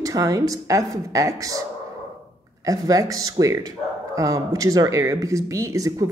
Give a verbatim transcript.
times f of x, f of x squared, um, which is our area because B is equivalent